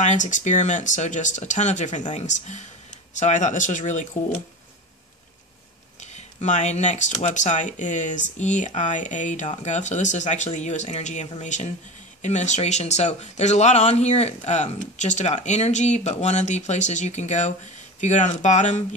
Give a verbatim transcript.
science experiments, so just a ton of different things. So I thought this was really cool. My next website is E I A dot gov. So this is actually the U S Energy Information Administration. So there's a lot on here um, just about energy, but one of the places you can go, if you go down to the bottom,